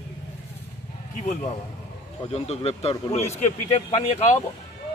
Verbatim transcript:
কি বলবো আবার? স্বজন তো গ্রেপ্তার হলো, পুলিশকে পিঠে পানিয়ে খাওয়াবো?